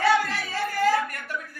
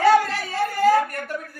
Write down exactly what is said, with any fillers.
ఎంత